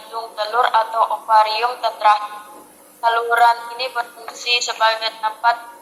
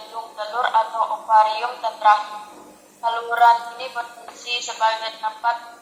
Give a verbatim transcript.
mengandung telur atau ovarium tetra. Saluran ini berfungsi sebagai tempat